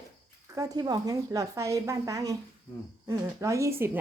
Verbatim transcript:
ก็ที่บอกไงหลอดไฟบ้านป้าไงอืมร้อยยี่สิบเนี่ย